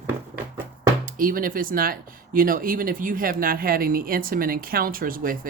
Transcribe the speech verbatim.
Even if it's not, you know, even if you have not had any intimate encounters with it.